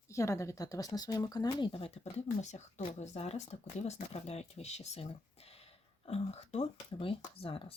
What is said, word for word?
Я рада вітати вас на своєму каналі, і давайте подивимося, хто ви зараз та куди вас направляють вищі сили. Хто ви зараз?